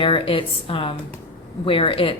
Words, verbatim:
where it's um, where it